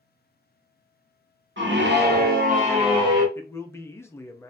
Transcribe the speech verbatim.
It will be easily imagined